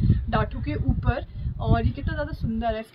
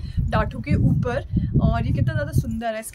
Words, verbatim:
डाठू के ऊपर, और ये कितना ज़्यादा सुंदर है।